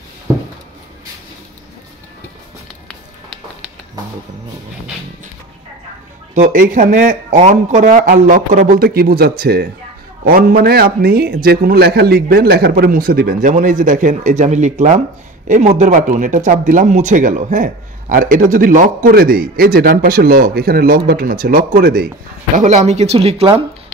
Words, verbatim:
তো এইখানে অন করা আর লক করা বলতে কি বোঝাচ্ছে? অন মানে আপনি যে কোনো লেখা লিখবেন, লেখার পরে মুছে দিবেন। যেমন এই যে দেখেন, এই যে আমি লিখলাম, এই মধ্যের বাটন এটা চাপ দিলাম, মুছে গেল। হ্যাঁ, আর এটা যদি লক করে দেই, এই যে ডান পাশে লক, এখানে লক বাটন আছে, লক করে দেই, তাহলে আমি কিছু লিখলাম,